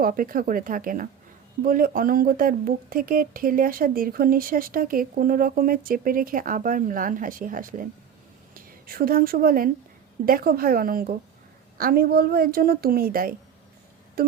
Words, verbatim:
অপেক্ষা করে থাকে না বলে অনঙ্গ তার বুক থেকে ঠেলে আসা দীর্ঘ নিঃশ্বাসটাকে কোনো রকমে চেপে রেখে আবার ম্লান হাসি হাসলেন। সুধাংশু বলেন, দেখো ভাই অনঙ্গ, আমি বলবো এর জন্য তুমিই দায়ী।